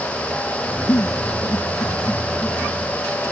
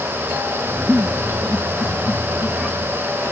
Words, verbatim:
(no speech)